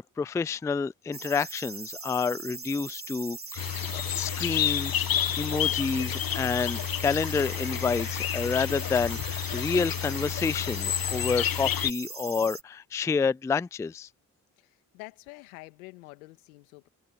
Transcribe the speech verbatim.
professional interactions are reduced to screens, emojis, and calendar invites uh, rather than real conversation over coffee or shared lunches. That's why hybrid models seem so